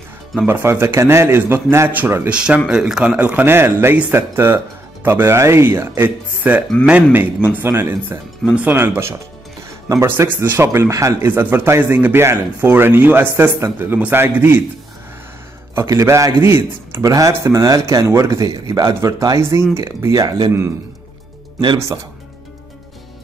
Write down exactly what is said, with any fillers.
Number five, the canal is not natural. الشم... القناة ليست طبيعية. It's man-made. من صنع الإنسان، من صنع البشر. Number six, the shop المحل is advertising بيعلن for a new assistant لمساعد جديد. اوكي اللي بقى جديد. Perhaps منال can work there. يبقى advertising بيعلن. نقلب الصفحة.